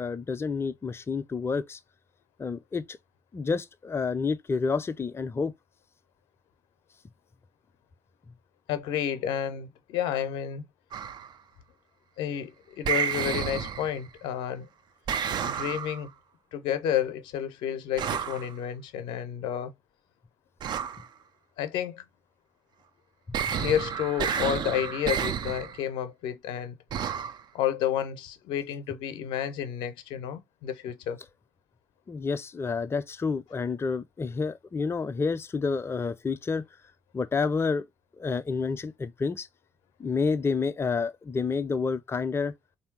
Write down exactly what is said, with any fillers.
uh, doesn't need machine to works. Um, it just uh, need curiosity and hope. Agreed. And yeah, I mean, I, it was a very nice point. Uh, dreaming together itself feels like its own invention, and uh, I think here's to all the ideas we ca- came up with and all the ones waiting to be imagined next, you know, in the future. Yes, uh, that's true. And uh, here, you know, here's to the uh, future, whatever uh, invention it brings. May they may uh, they make the world kinder,